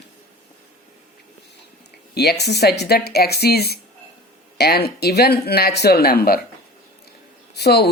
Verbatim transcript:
x such that x is an even natural number. So